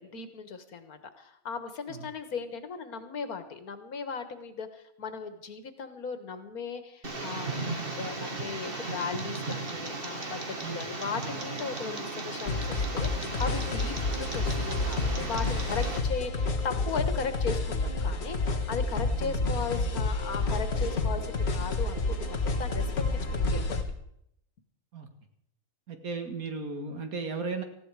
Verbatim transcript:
Deep నుంచొస్తాయన్నమాట. ఆ హ్మ్. Misunderstandings ఏంటంటే మనం నమ్మే వాటి, నమ్మే వాటి మీద మన జీవితంలో నమ్మే ఆహ్, ఆహ్, నమ్మే ఏంటి వాల్యూస్ గాని, ఆహ్, పద్ధతులు గాని వాటి మీద ఒకవేళ మిస్‌అండర్‌స్టాండింగ్స్ వస్తే అవి డీప్ నుంచొస్తున్నాయి కాబట్టి వాటిని కరెక్ట్ చే తప్పు అయితే కరెక్ట్ చేసుకుంటాం. కానీ అది కరెక్ట్ చేసుకోవాల్సిన ఆహ్, కరెక్ట్ చేసుకోవాల్సింది కాదు అనుకుంటున్నప్పుడు దాన్ని రెస్పెక్ట్ ఇచ్చి ముందుకెళ్ళిపోవడమే. ఓకే. అయితే మీరు అంటే ఎవరైనా